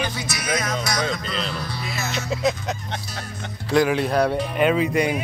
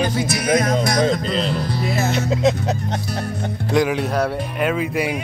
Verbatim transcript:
Every day I play a piano. Literally have everything